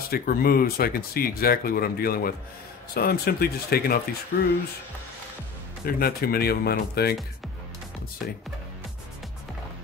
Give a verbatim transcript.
plastic removed so I can see exactly what I'm dealing with. So I'm simply just taking off these screws. There's not too many of them, I don't think. Let's see.